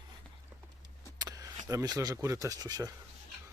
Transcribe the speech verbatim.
Ja myślę, że kury też czuł się